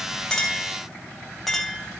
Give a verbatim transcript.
(no speech)